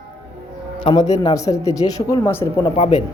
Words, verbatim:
আমাদের নার্সারিতে যে সকল মাছের পোনা পাবেন